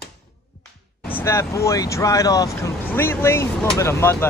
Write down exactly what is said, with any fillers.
That boy dried off completely. A little bit of mud left.